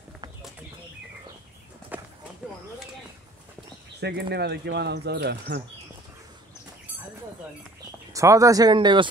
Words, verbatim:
second डेमा त के बनाउँछ र छ त सेकेन्ड डेको